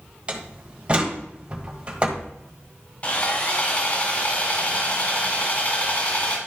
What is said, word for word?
(no speech)